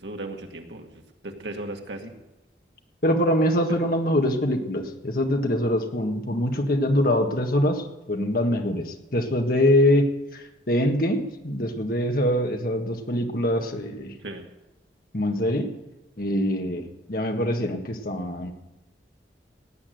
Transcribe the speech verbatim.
Eso dura mucho tiempo, es- tres horas casi. Pero para mí esas fueron las mejores películas. Esas de tres horas, por, por mucho que hayan durado tres horas, fueron las mejores. Después de, de Endgame, después de esa- esas dos películas eh, Sí. como en serie, eh, ya me parecieron que estaban